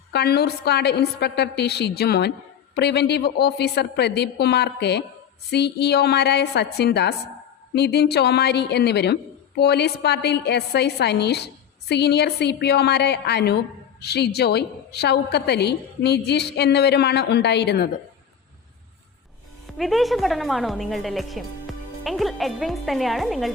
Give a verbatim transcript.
Kannur squad inspector T Shijumon, preventive officer Pradeep Kumar K, സിഇഒമാരായ Sachin Das, Nitin Chomari എന്നിവരും police പാർട്ടിയിൽ S I Saneesh, senior C P ഒമാരായ Anoop, Shijoy, Shoukath Ali, Nijeesh എന്നിവരുമാണ് ഉണ്ടായിരുന്നത്. വിദേശ പഠനമാണോ നിങ്ങളുടെ ലക്ഷ്യം? എങ്കിൽ എഡ്വിങ്സ് തന്നെയാണ് നിങ്ങൾ